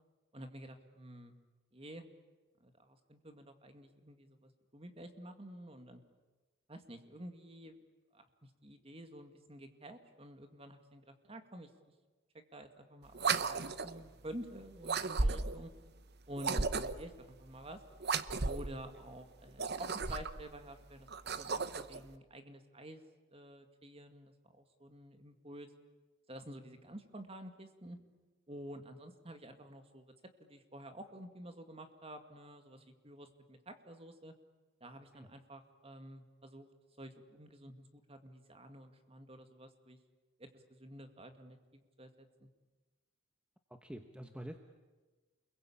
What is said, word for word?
und habe mir gedacht: „Hm, ne, äh, daraus könnte man doch eigentlich irgendwie so was wie Gummibärchen machen." Und dann weiß nicht, irgendwie hat mich die Idee so 'n bisschen gecatcht und irgendwann habe ich dann gedacht: „Ja komm, ich ich checke da jetzt einfach mal ab, was man da machen könnte so in die Richtung und experimentiere ich doch einfach mal was." Oder auch, äh, Trockenfleisch selber herstellen, das Ding, eigenes Eis, äh, kreieren, das war auch so 'n Impuls. Das sind so diese ganz spontanen Kisten. Und ansonsten habe ich einfach noch so Rezepte, die ich vorher auch irgendwie mal so gemacht habe, ne, so was wie Gyros mit Metaxa-Soße. Da habe ich dann einfach, ähm, versucht, solche ungesunden Zutaten wie Sahne und Schmand oder so was durch etwas gesündere Alternativen zu ersetzen. Okay, also bei der